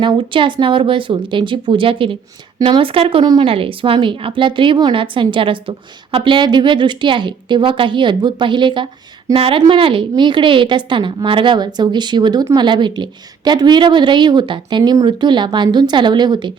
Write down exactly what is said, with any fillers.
ना उच्च आसनावर बसून त्यांची पूजा केली. नमस्कार करून म्हणाले, स्वामी, आपला त्रिभुवनात संचार असतो, आपल्याला दिव्य दृष्टी आहे, तेव्हा काही अद्भुत पाहिले का? नारद म्हणाले, मी इकडे येत असताना मार्गावर चौघे शिवदूत मला भेटले. त्यात वीरभद्रही होता. त्यांनी मृत्यूला बांधून चालवले होते.